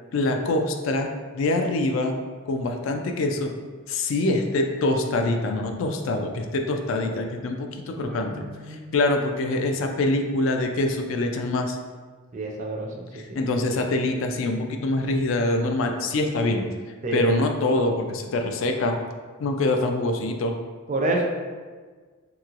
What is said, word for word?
La costra de arriba con bastante queso, sí esté tostadita, no tostado, que esté tostadita, que esté un poquito crocante. Claro, porque es esa película de queso que le echan más. Sí, es sabroso, sí, sí. Entonces esa telita así un poquito más rígida de lo normal, sí está bien, pero Sí, no todo, porque se te reseca, no queda tan jugosito. por eso.